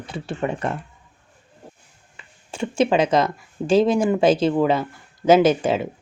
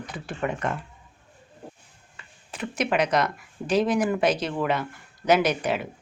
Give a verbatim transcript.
తృప్తిపడక తృప్తిపడక దేవేంద్రుని పైకి కూడా దండెత్తాడు.